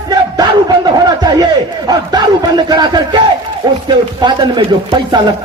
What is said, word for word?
दारू बंद होना चाहिए और दारू बंद करा करके उसके उत्पादन में जो पैसा लगता